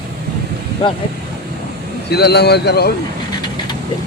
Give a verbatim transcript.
Bakit? Sila lang magkaroon.